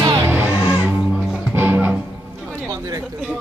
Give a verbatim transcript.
(no speech)